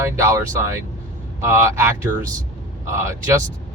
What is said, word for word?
dollar sign uh, actors uh, just